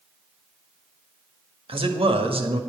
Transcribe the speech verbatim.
As it was, in